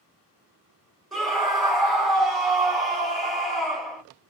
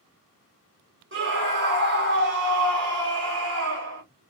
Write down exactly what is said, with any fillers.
(no speech)